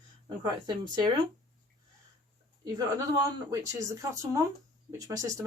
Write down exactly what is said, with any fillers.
and quite thin material. You've got another one which is the cotton one, which my sister